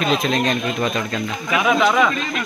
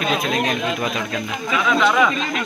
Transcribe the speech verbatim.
चलेंगे इनके अंदर।